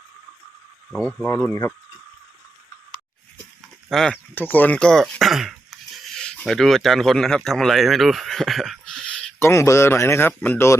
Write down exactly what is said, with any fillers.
เอารอรุ่นครับอ่ะทุกคนก็ มาดูอาจารย์พลนะครับทำอะไรไม่รู้กล้องเบอร์หน่อยนะครับมันโดน